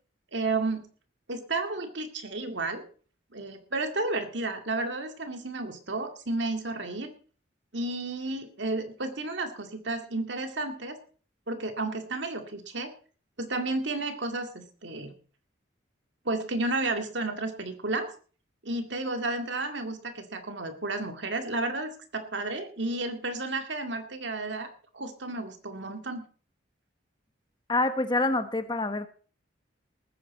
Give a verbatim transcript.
Em, Está muy cliché igual, eh, pero está divertida. La verdad es que a mí sí me gustó, sí me hizo reír y eh, pues tiene unas cositas interesantes porque aunque está medio cliché, pues también tiene cosas, este, pues que yo no había visto en otras películas. Y te digo, o sea, de entrada me gusta que sea como de puras mujeres. La verdad es que está padre y el personaje de Marta Gareda justo me gustó un montón. Ay, pues ya la anoté para ver.